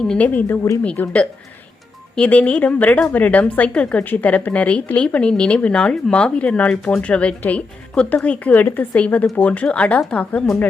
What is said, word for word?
நினைவேந்த உரிமையுண்டு. இதே நேரம் வருடா வருடம் சைக்கிள் கட்சி தரப்பினரை திலீபனின் நினைவு நாள், மாவீரர் நாள் போன்றவற்றை குத்தகைக்கு எடுத்து செய்வது போன்று அடாத்தாக முன்னெடு